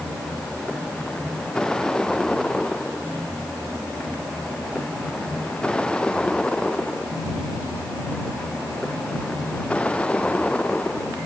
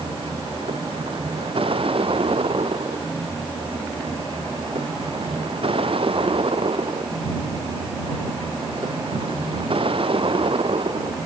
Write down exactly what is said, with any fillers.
(no speech)